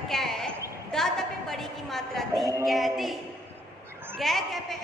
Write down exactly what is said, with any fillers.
कै, the pay बड़ी की मात्रा दी, कै दी, गै कै पे